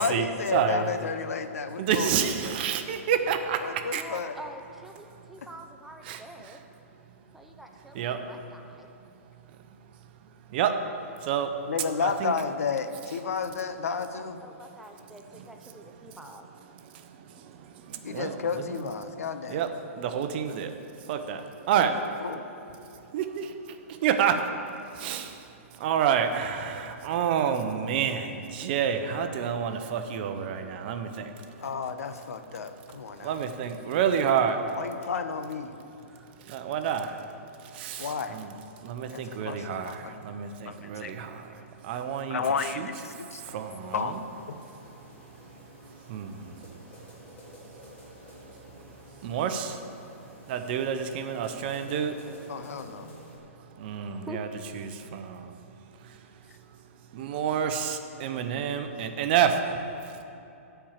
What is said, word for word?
See, sorry. The Yep. Yep. So. Nigga, left guy is dead. T-Ball's dead. Died too. He just killed T-Balls. Goddamn. Yep. The whole team's dead. Fuck that. All right. All right. Oh man, Jay, how do I want to fuck you over right now? Let me think. Oh, that's fucked up. Come on now. Let me think really hard. Why you plotting on me? Uh, why not? Why? Let me think really hard. Let me think Let me really think. hard. I want you I to want shoot you from. Hmm. Morse? That dude that just came in, Australian dude? Oh, hell no. Hmm, you have to choose from Morse, Eminem, and N F.